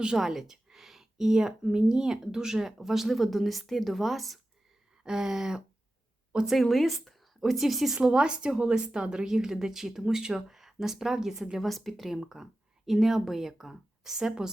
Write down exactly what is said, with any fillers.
жалять. І мені дуже важливо донести до вас е, оцей лист, оці всі слова з цього листа, дорогі глядачі, тому що насправді це для вас підтримка. І неабияка. Все позитивно.